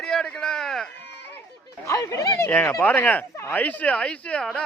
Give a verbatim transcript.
ஏங்க பாருங்க ice ice அட